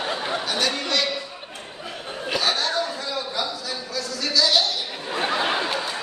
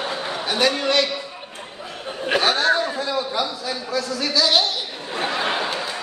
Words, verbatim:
And then you like, another fellow comes and presses it again.